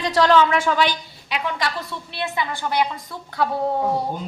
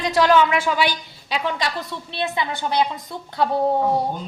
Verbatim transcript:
চলো আমরা সবাই এখন কাকু স্যুপ নিয়ে এসেছে, আমরা সবাই এখন স্যুপ খাবো।